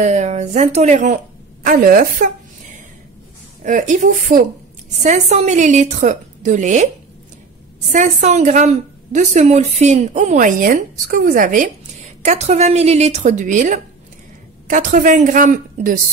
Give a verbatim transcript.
euh, intolérants à l'œuf. Euh, il vous faut cinq cents millilitres de lait, cinq cents grammes de semoule fine ou moyenne, ce que vous avez, quatre-vingts millilitres d'huile, quatre-vingts grammes de